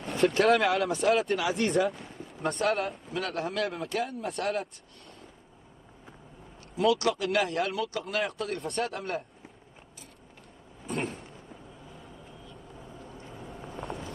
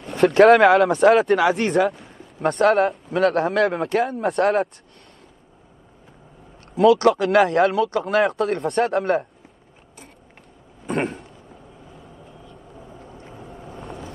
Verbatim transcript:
في الكلام على مسألة عزيزة، مسألة من الأهمية بمكان، مسألة مطلق النهي. هل مطلق النهي يقتضي الفساد أم لا؟